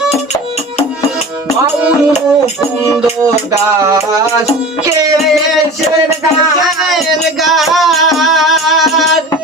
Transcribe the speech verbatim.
গৌর মুকুন্দ দাস কে গায়ের গান